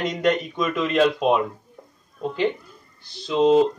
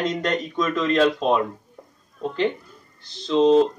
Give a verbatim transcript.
in the equatorial fault. Okay, so